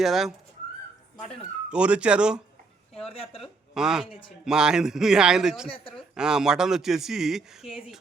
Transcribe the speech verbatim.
ఎవరు వచ్చారు? మా ఆయన మీ ఆయన తెచ్చింది. మటన్ వచ్చేసి